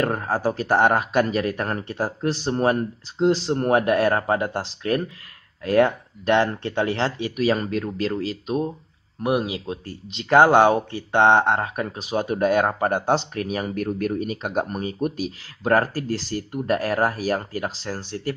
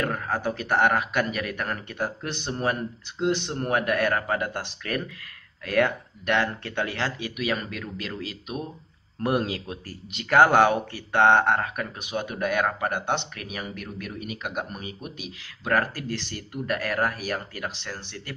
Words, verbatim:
atau kita arahkan jari tangan kita ke semua ke semua daerah pada touchscreen ya, dan kita lihat itu yang biru-biru itu mengikuti. Jikalau kita arahkan ke suatu daerah pada touchscreen yang biru-biru ini kagak mengikuti, berarti di situ daerah yang tidak sensitif